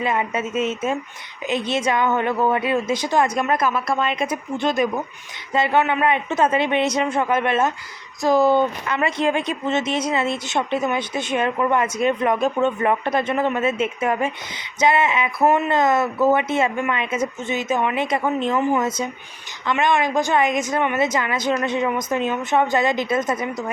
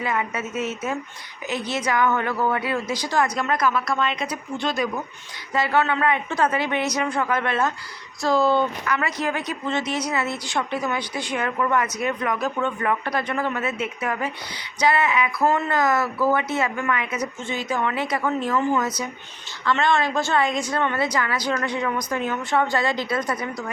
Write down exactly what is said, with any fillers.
আড্ডা দিতে দিতে এগিয়ে যাওয়া হলো গৌহাটির উদ্দেশ্যে। তো আজকে আমরা কামাখ্যা মায়ের কাছে পুজো দেবো, যার কারণ আমরা একটু তাড়াতাড়ি বেরিয়েছিলাম সকালবেলা। তো আমরা কীভাবে কী পুজো দিয়েছি না দিয়েছি সবটাই তোমাদের সাথে শেয়ার করবো আজকের ভ্লগে। পুরো ভ্লগটা তার জন্য তোমাদের দেখতে হবে। যারা এখন গৌহাটি যাবে মায়ের কাছে পুজো দিতে, অনেক এখন নিয়ম হয়েছে। আমরা অনেক বছর আগে গেছিলাম, আমাদের জানা ছিল না সেই সমস্ত নিয়ম, সব যা যা ডিটেলস আছে আমি তোমাদের